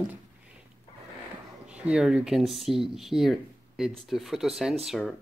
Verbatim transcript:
Here you can see, here it's the photo sensor